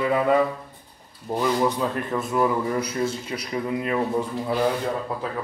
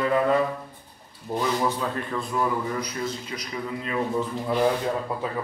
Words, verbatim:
Boy was na heka zor oluyor. Şu yazık keşke de niye olmaz muharrem ya pataka